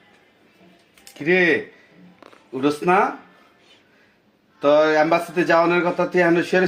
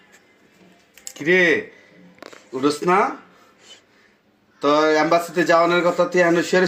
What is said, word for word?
কিরে উড়স না তো অ্যাম্বাসিতে যাওয়ানোর কথা তুই এখন